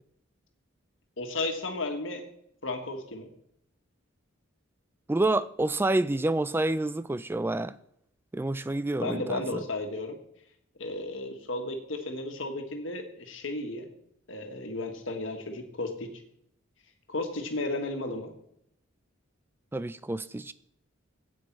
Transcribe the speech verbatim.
Osayi Samuel mi? Frankowski mi? Burada Osayi diyeceğim. Osayi hızlı koşuyor baya. Benim hoşuma gidiyor Ben oyun de ben de tarzı. Osayi diyorum. Ee, sol bekte Fener'in sol bekinde şey iyi. Ee, Juventus'tan gelen çocuk Kostić. Kostić mi Eren Elmalı mı? Tabii ki Kostić.